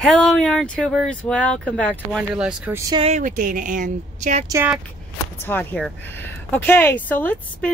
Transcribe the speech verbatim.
Hello yarn tubers, welcome back to Wanderlust Crochet with Dana and Jack Jack. It's hot here. Okay, so let's spin